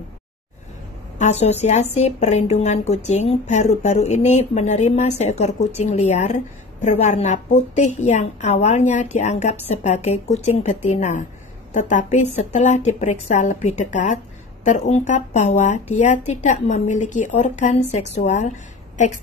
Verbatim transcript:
Asosiasi Perlindungan Kucing baru-baru ini menerima seekor kucing liar berwarna putih yang awalnya dianggap sebagai kucing betina, tetapi setelah diperiksa lebih dekat, terungkap bahwa dia tidak memiliki organ seksual